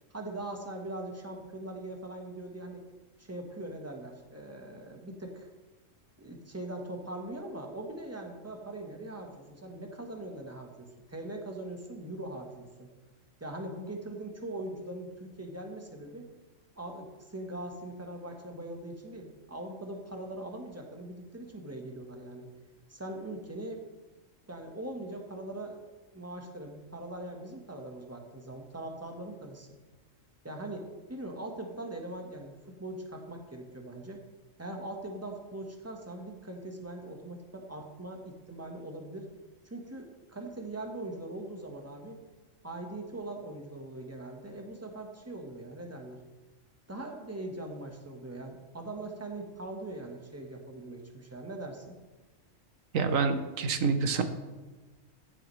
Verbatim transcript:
hadi Galatasaray birazcık Şampiyonlar Ligi falan gidiyor diye hani şey yapıyor, ne derler, ee, bir tık şeyden toparlıyor ama o bile yani parayı nereye harcıyorsun? Sen ne kazanıyorsun da ne harcıyorsun? T L kazanıyorsun, euro harcıyorsun. Ya hani bu getirdiğim çoğu oyuncuların Türkiye'ye gelme sebebi senin Galatasaray'ın Fenerbahçe'ne bayıldığı için değil. Avrupa'da bu paraları alamayacaklarını bildikleri için buraya geliyorlar yani. Sen ülkeni yani olmayacak paralara maaşları, paralar yani bizim paralarımız baktığın zaman taraftarların parası. Yani hani bilmiyorum, altyapıdan da eleman yani futbolu çıkartmak gerekiyor bence. Eğer altyapıdan futbol çıkarsan lig kalitesi bence otomatikman artma ihtimali olabilir. Çünkü kaliteli yerli oyuncular olduğu zaman abi aidiyeti olan oyuncular oluyor genelde. E bu sefer şey oluyor yani, ne derler? Daha heyecanlı maçlar oluyor yani. Adamlar kendini parlıyor yani şey yapabilmek için bir şey. Ne dersin? Ya ben kesinlikle sen